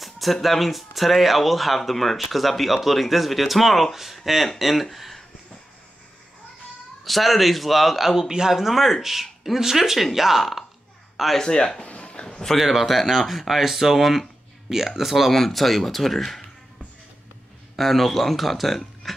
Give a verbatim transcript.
t that means today I will have the merch because I'll be uploading this video tomorrow, and in Saturday's vlog I will be having the merch in the description. Yeah. Alright, so yeah, forget about that now. Alright, so um yeah, that's all I wanted to tell you about Twitter. I have no vlog content.